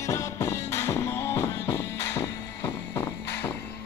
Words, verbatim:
(no speech)